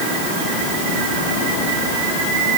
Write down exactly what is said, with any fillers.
(no speech)